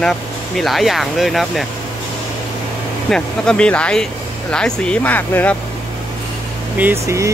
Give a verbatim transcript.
นะครับมีหลายอย่างเลยนะครับเนี่ยเนี่ยแล้วก็มีหลายหลายสีมากเลยครับมีสี